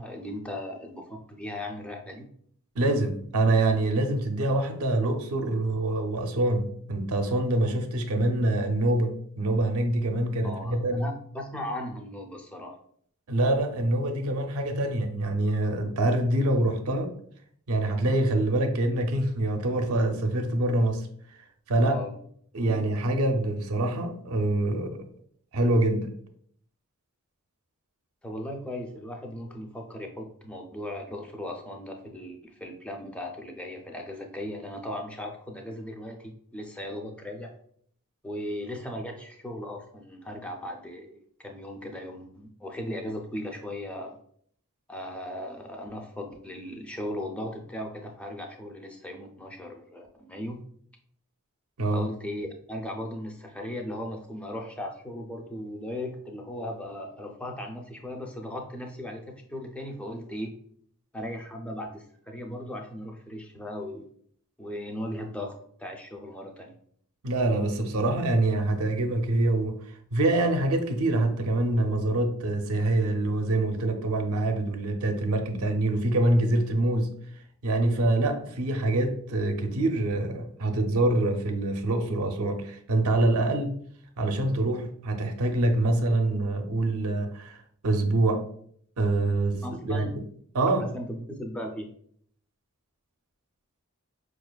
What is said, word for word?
اللي انت اتبسطت بيها يعني الرحلة دي؟ لازم انا يعني لازم تديها واحدة الاقصر و- واسوان. انت اسوان ده ما شفتش كمان النوبة. النوبة هناك دي كمان كانت حاجة اه تانية. انا بسمع عنها النوبة الصراحة. لا لا، النوبة دي كمان حاجة تانية يعني. انت عارف دي لو رحتها يعني هتلاقي، خلي بالك كأنك ايه يعتبر سافرت بره مصر. فلا، اه يعني حاجة ب- بصراحة آه، حلوة جدا. طب والله كويس، الواحد ممكن يفكر يحط موضوع الأقصر وأسوان ده في ال... في البلان بتاعته اللي جاية في الأجازة الجاية، لأن أنا طبعا مش عارف أخد أجازة دلوقتي، لسه يا دوبك راجع ولسه ما رجعتش الشغل أصلا، هرجع بعد كام يوم كده، يوم واخد لي أجازة طويلة شوية. آه، أنفض للشغل والضغط بتاعه كده، فهرجع شغل لسه يوم اتناشر مايو. اه فقلت ايه، ارجع برضو من السفريه اللي هو ما تكون ما اروحش على الشغل برضو دايركت، اللي هو هبقى رفعت عن نفسي شويه بس ضغطت نفسي بعد كده في الشغل تاني، فقلت ايه اريح حبه بعد السفريه برضو عشان اروح فريش بقى و... ونواجه الضغط بتاع الشغل مره تانية. لا لا، بس بصراحة يعني هتعجبك هي و- وفيها يعني حاجات كتيرة، حتى كمان مزارات سياحية اللي هو زي ما قلت لك طبعا المعابد واللي بتاعت المركب بتاع النيل، وفي كمان جزيرة الموز. يعني فلا، في حاجات كتير هتتزار في ال- في الأقصر وأسوان. ده انت على الأقل علشان تروح هتحتاج لك مثلا قول أسبوع. اه اصلا يعني اه. عشان تتبسط بقى فيها.